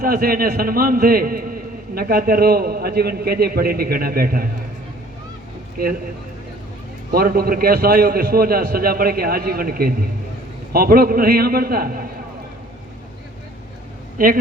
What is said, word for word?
એને સન્માન છે નકાતરો આજીવન કેદે પડીને ઘણા બેઠા કે કોર્ટ ઉપર કેસ આવ્યો કે શું સજા મળે કે આજીવન કેદી હોબળો નહીં સાંભળતા